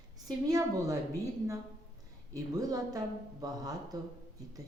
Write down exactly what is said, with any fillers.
Сім'я була бідна і було там багато дітей.